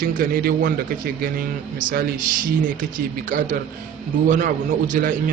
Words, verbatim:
ka ne dai wanda kake ganin misali shine kake buƙatar duk wani abu na ujula in